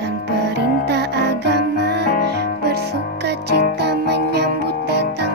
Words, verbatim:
Dan perintah agama bersuka cita menyambut datang